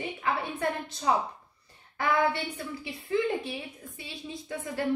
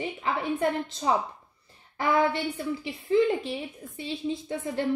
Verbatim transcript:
aber in seinem Job. Äh, wenn es um Gefühle geht, sehe ich nicht, dass er der